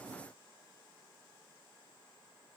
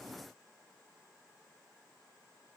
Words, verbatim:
(no speech)